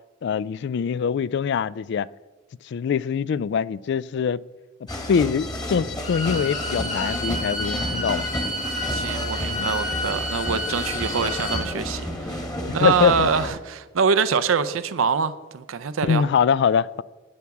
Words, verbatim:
呃李世民和魏征呀这些，是类似于这种关系，这是被正正因为比较难，所以才为人称道嘛。行，我明白，我明白了。那我争取以后也向他们学习。那那我有点小事儿，我先去忙了，咱们改天再聊。嗯，好的好的。